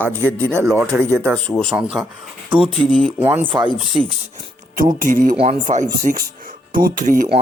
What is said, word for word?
আজকের দিনে লটারি জেতার শুভ সংখ্যা two three one five six two three one five six two three one